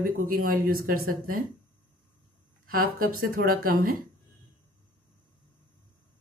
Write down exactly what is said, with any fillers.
भी cooking oil use कर सकते हैं। हाफ कप से थोड़ा कम है।